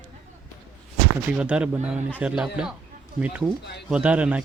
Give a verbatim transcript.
કઢી વધારે બનાવવાની છે એટલે આપણે મીઠું વધારે નાખીએ.